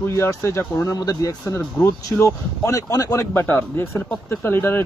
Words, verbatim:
Two ইয়ার্সে যা করোনার মধ্যে ডিএক্সএন এর গ্রোথ ছিল অনেক অনেক অনেক বেটার। ডিএক্সএন এর প্রত্যেকটা লিডারের